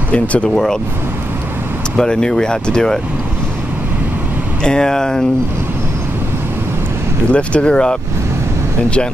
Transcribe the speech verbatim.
into the world. But I knew we had to do it. And we lifted her up and gently